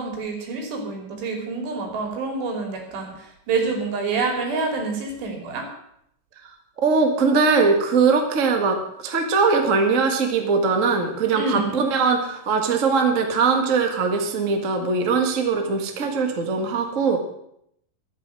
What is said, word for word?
되게 재밌어 보인다. 되게 궁금하다. 그런 거는 약간 매주 뭔가 예약을 해야 되는 시스템인 거야? 어, 근데 그렇게 막 철저하게 관리하시기보다는 그냥 응. 바쁘면, 아, 죄송한데 다음 주에 가겠습니다. 뭐 이런 식으로 좀 스케줄 조정하고,